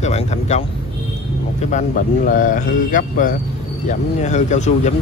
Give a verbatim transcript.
các bạn thành công. Một cái van bệnh là hư gấp, giảm hư cao su giảm